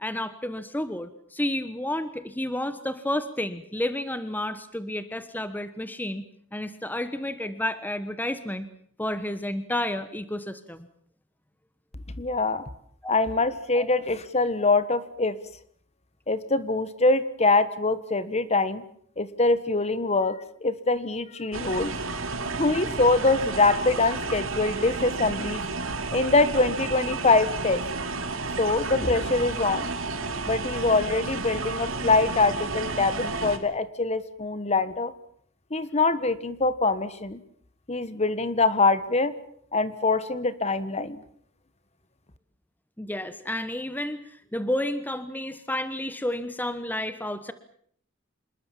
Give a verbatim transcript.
an Optimus robot. So he want he wants the first thing living on Mars to be a Tesla built machine, and it's the ultimate advi- advertisement for his entire ecosystem. Yeah, I must say that it's a lot of ifs. If the booster catch works every time, if the refueling works, if the heat shield holds. We saw those rapid unscheduled disassemblies in the twenty twenty-five test. So the pressure is on. But he's already building a flight article cabin for the H L S moon lander. He's not waiting for permission. He's building the hardware and forcing the timeline. Yes, and even the Boeing company is finally showing some life outside